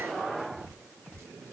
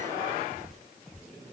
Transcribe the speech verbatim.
(no speech)